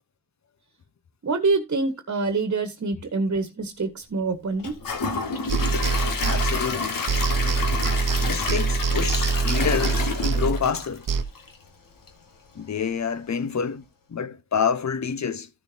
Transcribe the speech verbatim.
What do you think uh, leaders need to embrace mistakes more openly? Absolutely. Mistakes push leaders to grow faster. They are painful but powerful teachers.